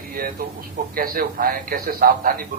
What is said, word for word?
है तो उसको कैसे उठाएं, कैसे सावधानी